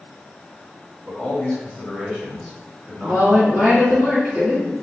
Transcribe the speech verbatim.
But all these considerations could not... Well, it, why does it work? Did it?